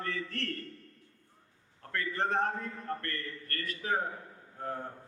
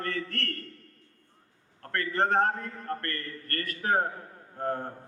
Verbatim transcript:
දී අපේ නිලධාරී අපේ ජ්‍යෙෂ්ඨ